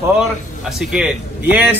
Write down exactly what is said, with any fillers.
Así que diez,